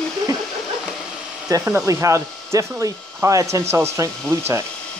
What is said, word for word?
Definitely hard, definitely higher tensile strength blue tack.